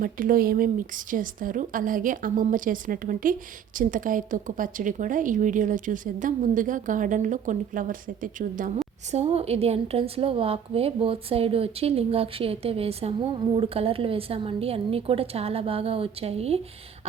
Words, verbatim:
మట్టిలో ఏమేమి మిక్స్ చేస్తారు, అలాగే అమ్మమ్మ చేసినటువంటి చింతకాయ తొక్కు పచ్చడి కూడా ఈ వీడియోలో చూసేద్దాం. ముందుగా గార్డెన్లో కొన్ని ఫ్లవర్స్ అయితే చూద్దాము. సో ఇది ఎంట్రన్స్లో వాక్వే, బోత్ సైడ్ వచ్చి లింగాక్షి అయితే వేసాము. మూడు కలర్లు వేసామండి, అన్నీ కూడా చాలా బాగా వచ్చాయి.